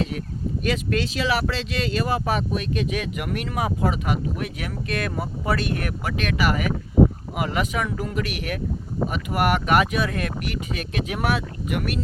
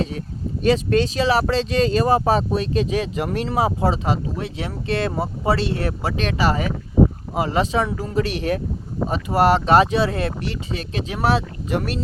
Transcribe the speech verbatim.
છે એ સ્પેશિયલ આપણે જે એવા પાક હોય કે જે જમીનમાં ફળ થતું હોય, જેમ કે મગફળી છે, બટેટા છે, લસણ ડુંગળી છે અથવા ગાજર છે, બીટ છે, કે જેમાં જમીન